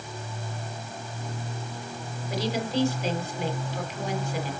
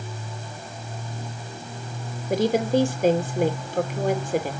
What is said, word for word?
But even these things make for coincidence.